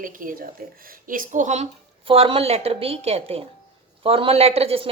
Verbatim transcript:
किए जाते हैं। इसको हम फॉर्मल लेटर भी कहते हैं। फॉर्मल लेटर जिसमें